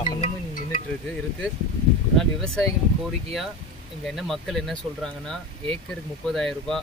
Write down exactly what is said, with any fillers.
இன்னமும் நின்றுட்டு இருக்கு இருக்கு ஆனால் விவசாயிகள் கோரிக்கையாக இங்கே என்ன மக்கள் என்ன சொல்கிறாங்கன்னா ஏக்கருக்கு முப்பதாயிரம் ரூபாய்